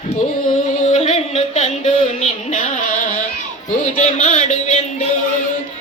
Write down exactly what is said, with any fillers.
ಹೂಹಣ್ಣು ತಂದು ನಿನ್ನ ಪೂಜೆ ಮಾಡುವೆಂದು